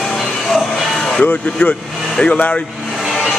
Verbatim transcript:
Good, good, good. There you go, Larry.